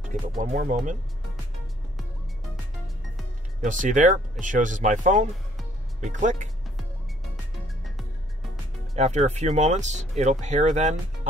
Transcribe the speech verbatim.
Give it one more moment. You'll see there, it shows as my phone. We click. After a few moments, it'll pair then